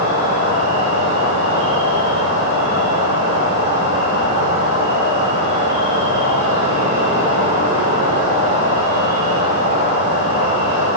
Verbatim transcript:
(no speech)